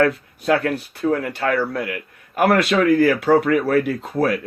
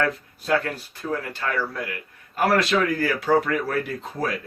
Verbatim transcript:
seconds to an entire minute. I'm going to show you the appropriate way to quit.